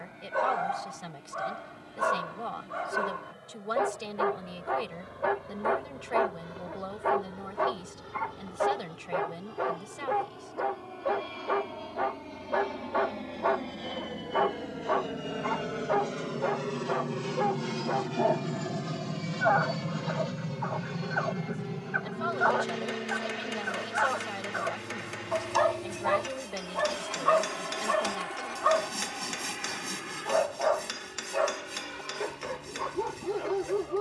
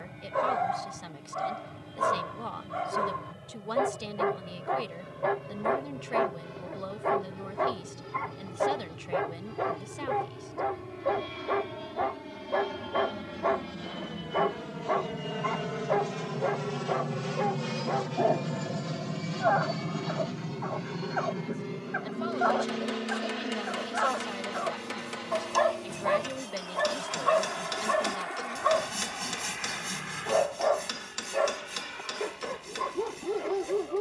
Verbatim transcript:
it follows, to some extent, the same law, so that to one standing on the equator, the northern trade wind will blow from the northeast and the southern trade wind from the southeast. And follow each other, sweeping down the eastern side of the Rocky Mountains and gradually bending eastward and from that point.